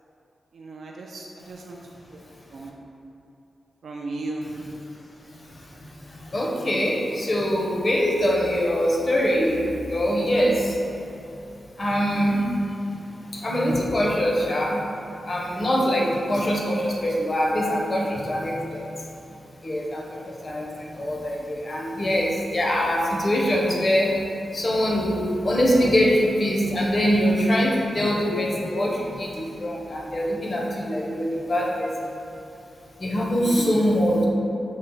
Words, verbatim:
You know, I just I just want to hear from from you. Okay, so based on your story, well, yes, um, I'm a little cautious, yeah. I'm not like the cautious, cautious person, but at least I'm cautious to an extent. Yes, I'm cautious to an extent of what I do. And yes, there are situations where someone will honestly get you pissed, and then you're trying to tell the person what you did is wrong, and they're looking at you like you're a bad person. It happens so much.